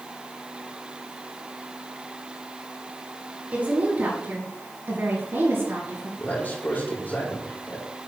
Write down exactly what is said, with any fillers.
It is a new doctor, a very famous doctor. Let us first examine it.